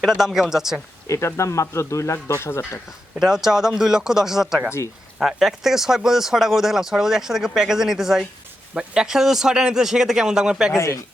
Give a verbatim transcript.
এটার দাম কেমন যাচ্ছেন? এটার দাম মাত্র দুই লাখ দশ হাজার টাকা। এটা হচ্ছে চাওয়া দাম দুই লক্ষ দশ হাজার টাকা। জি। এক থেকে ছয় পর্যন্ত ছয়টা করে দেখলাম, ছয়টা একসাথে প্যাকেজে নিতে চাই বা একসাথে যদি ছয়টা নিতে চাই সেক্ষেত্রে কেমন দাম প্যাকেজে?